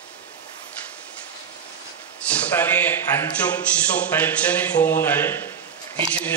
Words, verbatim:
사단이 안쪽 지속 발전의 공헌을 비즈니스